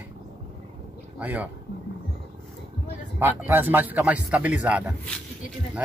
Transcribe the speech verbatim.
Aí, ó. Para as imagens ficar mais estabilizada. Né?